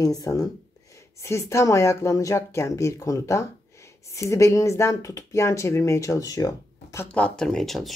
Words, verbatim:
insanın siz tam ayaklanacakken bir konuda sizi belinizden tutup yan çevirmeye çalışıyor. Takla attırmaya çalışıyor.